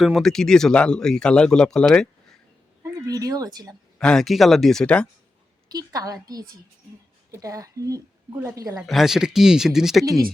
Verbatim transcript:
টমেটোর মধ্যে কি দিয়েছো? লাল এই কালার, গোলাপ কালারে আমি ভিডিও করেছিলাম। হ্যাঁ, কি কালার দিয়েছো? এটা কি কালার দিয়েছি? এটা গোলাপি কালার। হ্যাঁ, সেটা কি? সেই জিনিসটা কি?